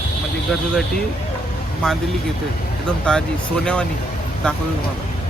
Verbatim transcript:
म्हणजे गरजेसाठी मांदेली घेतोय एकदम ताजी सोन्यावानी दाखवतो तुम्हाला.